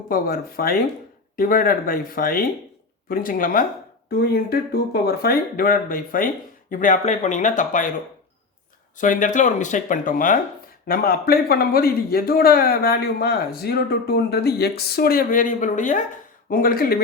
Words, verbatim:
Power five divided by five. புரிஞ்சுங்களாமா? Two into two power five divided by five. இப்படி apply பண்ணிங்கன்னா தப்பாயிரும். So இந்த இடத்துல ஒரு மிஸ்டேக் பண்ணிட்டோமா? நம்ம அப்ளை பண்ணும்போது இது எதோட வேல்யூமா? ஜீரோ டு டூன்றது எக்ஸோடைய வேரியபிளுடைய உங்களுக்கு லிமிட்